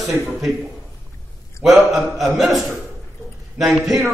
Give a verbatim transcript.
for people. Well, a, a minister named Peter